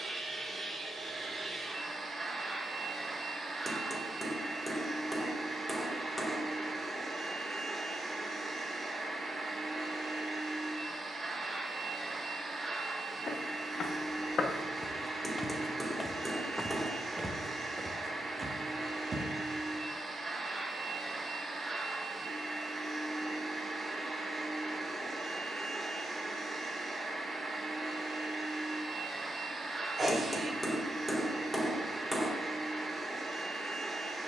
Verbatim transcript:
(no speech)